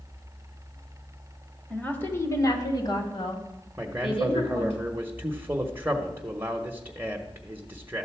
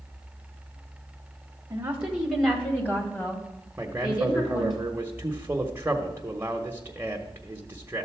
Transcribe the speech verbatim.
And often, even after they got well, My they did grandfather, not want to. however, was too full of trouble to allow this to add to his distress.